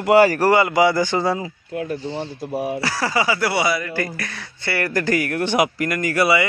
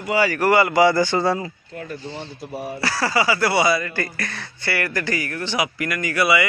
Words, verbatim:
भाजी कोई गलबात दसो सानू तुहाडे दोवां दे तबार तबार ठीक फिर ते ठीक है कोई सप्प ही ना निकल आए